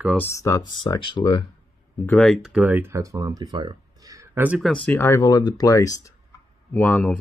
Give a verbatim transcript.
because that's actually a great, great headphone amplifier. As you can see, I've already placed one of